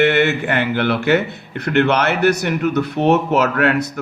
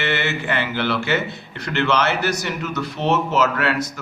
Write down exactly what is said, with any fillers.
big angle. Okay, if you divide this into the four quadrants, the